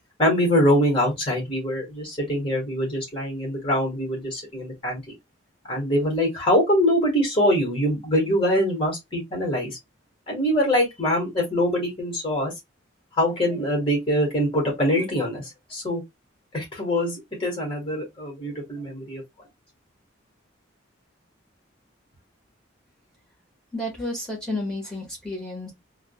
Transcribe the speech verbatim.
Ma'am, we were roaming outside. We were just sitting here. We were just lying in the ground. We were just sitting in the canteen. And they were like, "How come nobody saw you? You, you guys must be penalized." And we were like, "Ma'am, if nobody can saw us, how can uh, they uh, can put a penalty on us?" So it was, it is another uh, beautiful memory of college. That was such an amazing experience.